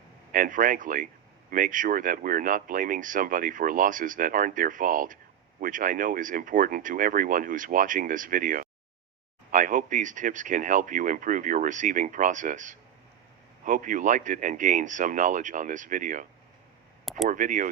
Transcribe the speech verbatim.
And frankly, make sure that we're not blaming somebody for losses that aren't their fault, which I know is important to everyone who's watching this video. I hope these tips can help you improve your receiving process. Hope you liked it and gained some knowledge on this video. For videos